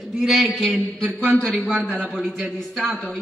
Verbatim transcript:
Direi che per quanto riguarda la Polizia di Stato